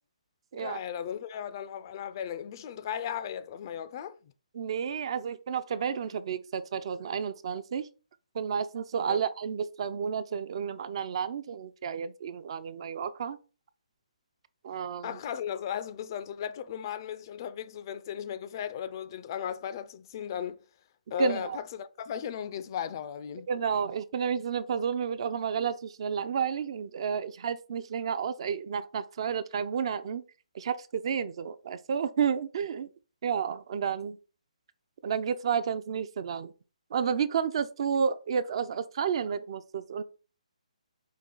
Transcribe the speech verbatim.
Ja, Ja, ja, da sind wir ja dann auf einer Welle. Bist schon drei Jahre jetzt auf Mallorca? nee, also ich bin auf der Welt unterwegs seit zwanzig einundzwanzig. Bin meistens so Ja. alle ein bis drei Monate in irgendeinem anderen Land und ja, jetzt eben gerade in Mallorca. Ach Ähm, krass, und das heißt, du bist dann so Laptop-nomadenmäßig unterwegs, so wenn es dir nicht mehr gefällt oder du den Drang hast, weiterzuziehen, dann äh, ja, genau, packst du dein Köfferchen und gehst weiter, oder wie? genau. Ich bin nämlich so eine Person, mir wird auch immer relativ schnell langweilig und äh, ich halte es nicht länger aus. Ey, nach, nach zwei oder drei Monaten, ich habe es gesehen, so, weißt du? Ja, und dann, und dann geht's weiter ins nächste Land. Aber wie kommt es, dass du jetzt aus Australien weg musstest? Und